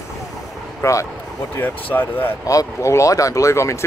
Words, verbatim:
Right. What do you have to say to that? I, well, I don't believe I'm in